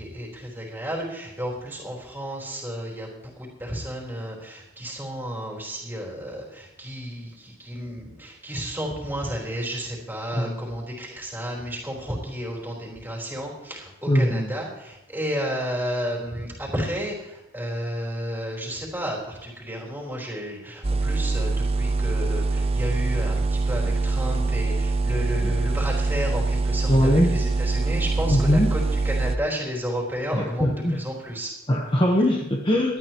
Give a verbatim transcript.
est très agréable et en plus en France, heu, il y a beaucoup de personnes, heu, qui sont, heu, aussi, heu, qui qui qui, mmh, qui se sentent moins à l'aise. Je sais pas Mmh. comment décrire ça, mais je comprends qu'il y ait autant d'immigration au Mmh. Canada et hem, après, heu, je sais pas particulièrement, moi j'ai en plus, heu, depuis qu'il y a eu un petit peu avec Trump et le le le le bras de fer en quelque sorte avec Ouais. les États-Unis, je pense que la Mmh mh. cote du Canada chez les Européens augmente de plus en plus. Ah oui?